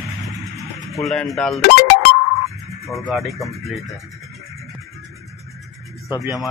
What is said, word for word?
Coolant डाल दे और गाड़ी कंप्लीट है। सभी हमारे